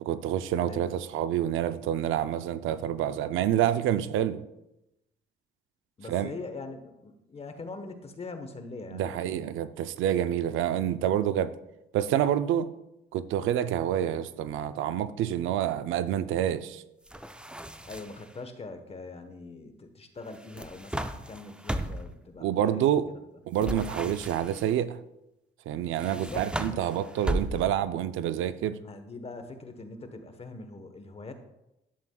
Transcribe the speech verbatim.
وكنت اخش انا وثلاثه صحابي ونفضل نلعب مثلا تلات اربع ساعات، مع ان ده على فكره مش حلو. بس فاهم. هي يعني، يعني كنوع من التسلية مسلية ده يعني. حقيقه كانت تسليه جميله، فاهم انت برضو كانت. بس انا برضو كنت واخدها كهوايه يا اسطى، ما تعمقتش ان هو ما ادمنتهاش. ايوه، ما خدتهاش ك... ك يعني ت- تشتغل فيها او مثلا تكمل فيها، ت- تبقى محترف وبرضو وكده. وبرضو ما تحولتش لعاده سيئه. فاهمني، يعني انا كنت عارف بالظبط. امتى هبطل وامتى بلعب وامتى بذاكر. ما دي بقى فكرة ان انت تبقى فاهم الهو... الهوايات